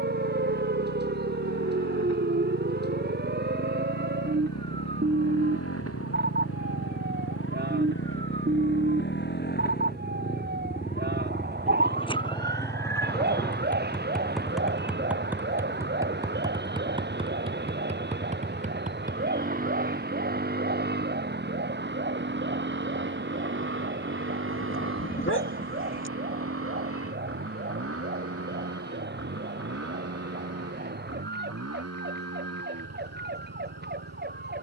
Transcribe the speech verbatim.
(no speech)